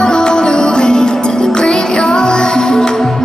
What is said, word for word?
(no speech)